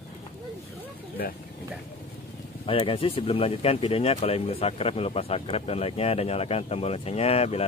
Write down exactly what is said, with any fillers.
Udah, udah. Oh ya guys, sebelum melanjutkan videonya, kalau yang belum subscribe, jangan lupa subscribe dan like-nya dan nyalakan tombol loncengnya bila